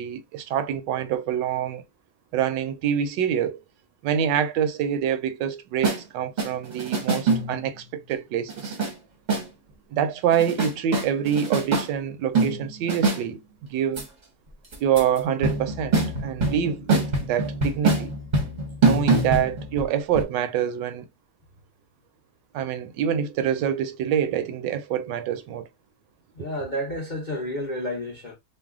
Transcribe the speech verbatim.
the starting point of a long running T V serial. Many actors say their biggest breaks come from the most unexpected places. That's why you treat every audition location seriously, give your one hundred percent, and leave with that dignity, knowing that your effort matters when, I mean, even if the result is delayed, I think the effort matters more. Yeah, that is such a real realization.